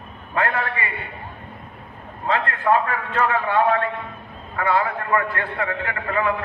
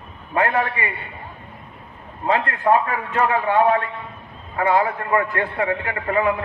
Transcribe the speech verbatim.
మహిళలకి మంచి సాఫ్ట్వేర్ ఉద్యోగాలు రావాలి అనే ఆలోచన కూడా చేస్తారు. ఎందుకంటే పిల్లలందరూ